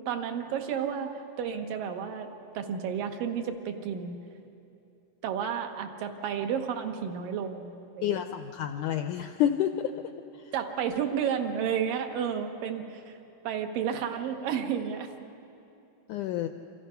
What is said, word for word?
ตอนนั้นก็เชื่อว่าตัวเองจะแบบว่าตัดสินใจยากขึ้นที่จะไปกิน แต่ว่าอาจจะไปด้วยความถี่น้อยลงปีละสองครั้งอะไรเงี้ยจากไปทุกเดือนอะไรเงี้ยเออเป็นไปปีละครั้งอะไรเงี้ยเออ